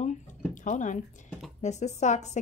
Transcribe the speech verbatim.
Hold on. This is socks